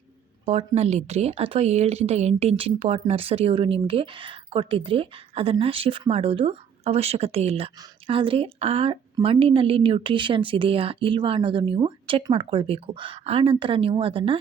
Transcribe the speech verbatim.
ಪಾಟ್ನಲ್ಲಿದ್ದರೆ ಅಥವಾ ಏಳರಿಂದ ಎಂಟು ಇಂಚಿನ ಪಾಟ್ ನರ್ಸರಿಯವರು ನಿಮಗೆ ಕೊಟ್ಟಿದ್ದರೆ ಅದನ್ನು ಶಿಫ್ಟ್ ಮಾಡೋದು ಅವಶ್ಯಕತೆ ಇಲ್ಲ. ಆದರೆ ಆ ಮಣ್ಣಿನಲ್ಲಿ ನ್ಯೂಟ್ರಿಷನ್ಸ್ ಇದೆಯಾ ಇಲ್ವಾ ಅನ್ನೋದು ನೀವು ಚೆಕ್ ಮಾಡ್ಕೊಳ್ಬೇಕು. ಆ ನಂತರ ನೀವು ಅದನ್ನು